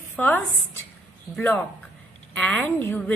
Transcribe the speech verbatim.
first block and you will